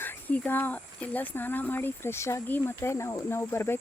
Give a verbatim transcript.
ಈಗ ಎಲ್ಲ ಸ್ನಾನ ಮಾಡಿ ಫ್ರೆಶ್ ಆಗಿ ಮತ್ತು ನಾವು ನಾವು ಬರಬೇಕು